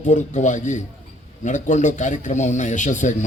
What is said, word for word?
ಪೂರ್ವಕವಾಗಿ ನಡ್ಕೊಂಡು ಕಾರ್ಯಕ್ರಮವನ್ನು ಯಶಸ್ವಿಯಾಗಿ